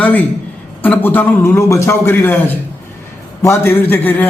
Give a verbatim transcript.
આવી અને પોતાનો લૂલો બચાવ કરી રહ્યા છે. વાત એવી રીતે કરી રહ્યા